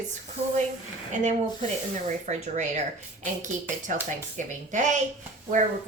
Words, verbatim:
it's cooling, and then we'll put it in the refrigerator and keep it till Thanksgiving Day, where we're